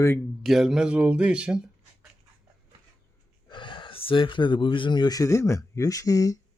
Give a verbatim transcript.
Böyle gelmez olduğu için zevkleri. Bu bizim Yoshi değil mi? Yoshi.